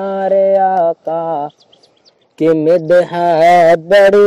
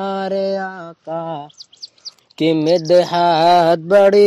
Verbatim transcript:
रे आका कि मिदहत बड़ी